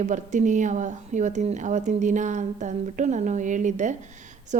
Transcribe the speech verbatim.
ಬರ್ತೀನಿ ಅವ ಇವತ್ತಿನ ಅವತ್ತಿನ ದಿನ ಅಂತ ಅಂದ್ಬಿಟ್ಟು ನಾನು ಹೇಳಿದ್ದೆ. ಸೊ